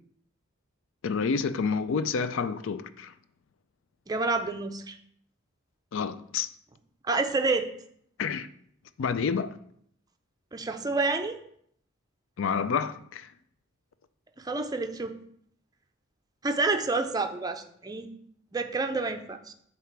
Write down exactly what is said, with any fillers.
الرئيس اللي كان موجود ساعة حرب أكتوبر. جمال عبد الناصر. غلط. اه السادات. بعد ايه بقى؟ مش محسوبة يعني؟ مع براحتك. خلاص اللي تشوف. هسألك سؤال صعب بقى عشان ايه؟ ده الكلام ده ما ينفعش.